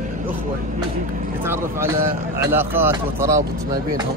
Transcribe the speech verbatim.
الأخوة يتعرف على علاقات وترابط ما بينهم